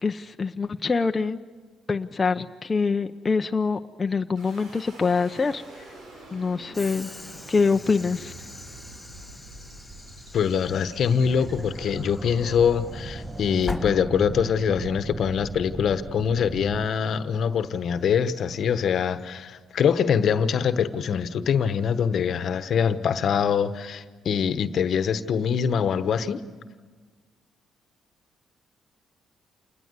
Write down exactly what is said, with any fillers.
Es, es muy chévere pensar que eso en algún momento se pueda hacer. No sé, ¿qué opinas? Pues la verdad es que es muy loco porque yo pienso, y pues de acuerdo a todas esas situaciones que ponen las películas, ¿cómo sería una oportunidad de estas? Sí, o sea, creo que tendría muchas repercusiones. ¿Tú te imaginas donde viajase al pasado y, y te vieses tú misma o algo así?